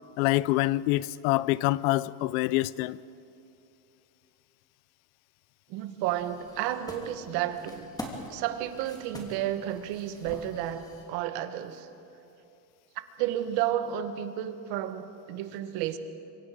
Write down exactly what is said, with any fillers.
like when it's uh, become as various then. Good point. I have noticed that too. Some people think their country is better than all others. They look down on people from different places.